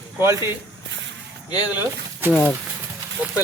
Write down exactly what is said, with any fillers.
quality గేదెలు ముప్పై